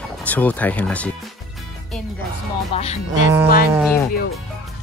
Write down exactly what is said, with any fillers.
超大変らしい。In the small barn, there's one give you